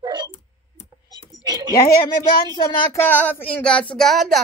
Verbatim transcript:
You hear me, Branson? I call off in God's garden.